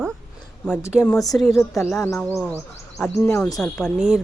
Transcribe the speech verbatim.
ಮಜ್ಜಿಗೆ ಮೊಸರು ಇರುತ್ತಲ್ಲ, ನಾವು ಅದನ್ನೇ ಒಂದು ಸ್ವಲ್ಪ ನೀರು